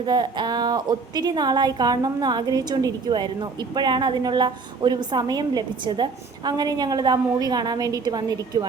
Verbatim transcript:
ഇത് ഒത്തിരി നാളായി കാണണം എന്ന് ആഗ്രഹിച്ചുകൊണ്ടിരിക്കുമായിരുന്നു. ഇപ്പോഴാണ് അതിനുള്ള ഒരു സമയം ലഭിച്ചത്. അങ്ങനെ ഞങ്ങളിത് ആ മൂവി കാണാൻ വേണ്ടിയിട്ട് വന്നിരിക്കുവാണ്.